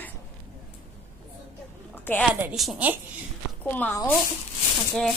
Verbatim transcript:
Oke, ada di sini. Aku mau pakai